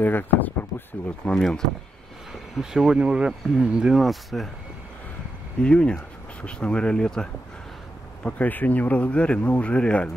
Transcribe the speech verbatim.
Я как-то пропустил этот момент. Ну, сегодня уже двенадцатое июня, собственно говоря, лето пока еще не в разгаре, но уже реально.